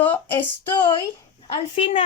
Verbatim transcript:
Estoy al final